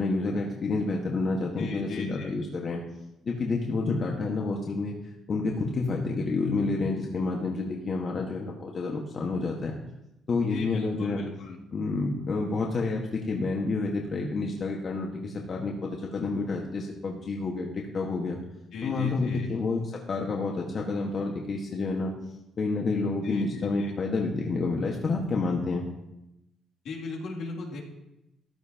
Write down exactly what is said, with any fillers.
मैं यूज़र का एक्सपीरियंस बेहतर बनाना चाहता हूँ, इस वजह से डाटा यूज़ कर रहे हैं। जबकि देखिए वो जो डाटा है ना वो असल में उनके खुद के फ़ायदे के लिए यूज़ में ले रहे हैं, जिसके माध्यम से देखिए हमारा जो है ना बहुत ज़्यादा नुकसान हो जाता है। तो जी, यहीं अगर जो बिल्कुल, है बिल्कुल। उम, अ, बहुत सारे ऐप्स देखिए बैन भी हुए थे प्राइ निजता के कारण, और देखिए सरकार ने एक बहुत अच्छा कदम भी उठाया था, जैसे पबजी हो गया, टिकटॉक हो गया। मैं जी, जी, मानता हूँ कि जी। देखिए वो एक सरकार का बहुत अच्छा कदम था, और देखिए इससे जो है ना कहीं न कहीं लोगों की जी, जी, निजता में एक जी। फ़ायदा भी देखने को मिला। इस पर आप क्या मानते हैं? जी, बिल्कुल, बिल्कुल।